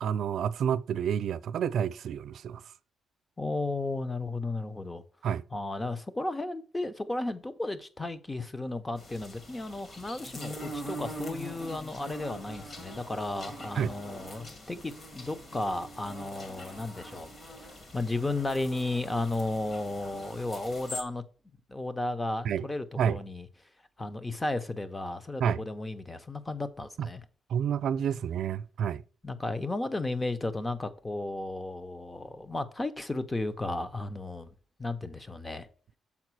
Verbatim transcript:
あの、集まってるエリアとかで待機するようにしてます。おー、なるほど、なるほど。はい。ああ、だからそこら辺で、そこら辺どこで待機するのかっていうのは別にあの、必ずしもうちとかそういうあの、あれではないんですね。だから、あはい。の、適、どっか、あの、なんでしょう。まあ、自分なりに、あの、要はオーダーの、オーダーがはい。取れるとはい。ころに、あの、いさえすれば、それはどこはい。でもいいみたいな、そんな感じだったんですあ、ね。そんな感じですね。はい。なんか今までのイメージだとなんかこう、まあ待機するというか、あの、なんて言うんでしょうね。